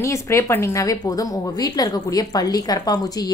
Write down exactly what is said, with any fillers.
நீ ஸ்ப்ரே பண்ணீங்கனாவே போதும் உங்க வீட்ல இருக்கக்கூடிய பல்லி கரப்பாம்பூச்சி